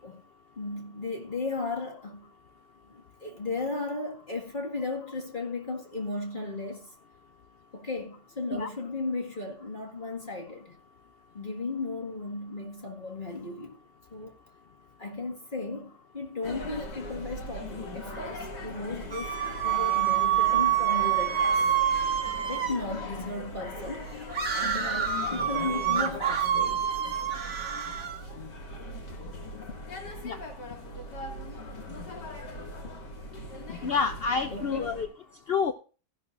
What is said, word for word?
they they are there are effort without respect becomes emotionless. Okay, so love Yeah. should be mutual, not one-sided. Giving more won't make someone value you. So I can say you don't lose people by stopping efforts. You lose those who are benefiting from your efforts. Like not deserved person, and the right people meet you halfway. Ya no Yeah. sirve para fotografiar, no sé para qué. El negro. Yeah, I true. Okay. It's true.